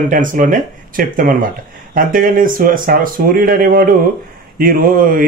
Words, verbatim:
Tense లోనే చెప్తామన్నమాట. అంతేగాని సూర్యుడు అనేవాడు ఈ రో